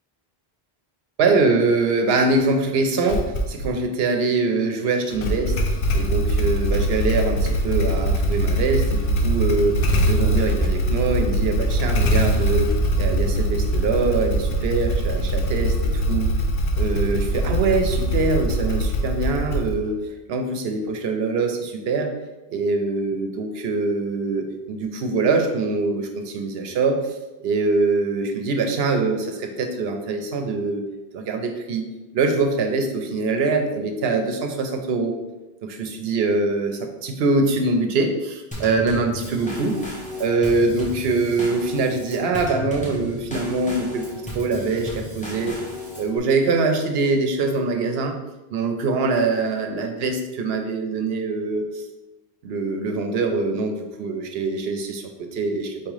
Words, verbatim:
Ouais, heu, bah, un exemple récent, c'est quand j'étais allé, heu, jouer acheter une veste et donc heu, bah, je galère un petit peu à trouver ma veste et du coup, heu, le vendeur il vient avec moi, il me dit: «Ah bah tiens regarde, heu, il y a il y a cette veste-là, elle est super, je la je la teste et tout». Heu, je fais: «Ah ouais super, heu, ça me va super bien, heu, là en plus il y a des poches là, là, là, c'est super» et heu, donc heu, donc du coup voilà, je con je continue mes achats et heu, je me dis: «Bah tiens, heu, ça serait peut-être, heu, intéressant de de regarder le prix». Là, je vois que la veste au final, elle était à deux cent soixante euros. Donc je me suis dit, heu: «C'est un petit peu au-dessus de mon budget», heu, même un petit peu beaucoup. Heu, donc heu, au final, j'ai dit: «Ah bah non, heu, finalement, elle me plaît plus trop la veste», je l'ai reposée. Heu, bon, j'avais quand même acheté des des choses dans le magasin, mais en l'occurrence la la veste que m'avait donnée, heu, le le vendeur, heu, non, du coup, heu, je l'ai je l'ai laissée sur le côté et je l'ai pas